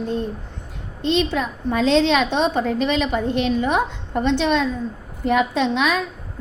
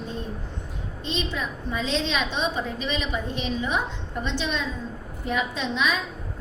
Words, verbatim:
ఈ ప్ర మలేరియాతో రెండు వేల పదిహేనులో ప్రపంచవ్యాప్తంగా